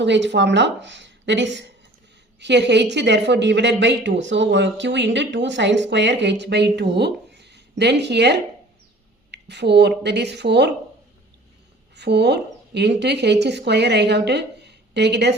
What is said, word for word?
H formula, that is here H therefore divided by two. So uh, Q into two sine square H by two. Then here four, that is four, four into H square I have to take it as